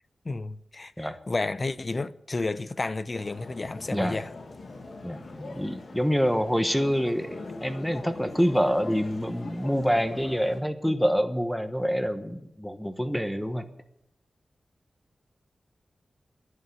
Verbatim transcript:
Ừ. Dạ. Vàng thấy gì nó trừ giờ chỉ có tăng thôi chứ hiện thấy nó giảm sẽ bao giờ. Dạ. Dạ. Giống như là hồi xưa thì em nói thật là cưới vợ thì m- mua vàng, chứ giờ em thấy cưới vợ mua vàng có vẻ là một một vấn đề luôn anh.